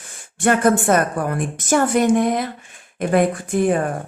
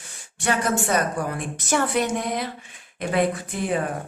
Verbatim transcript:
bien comme ça, quoi. On est bien vénère. Eh ben, écoutez, euh,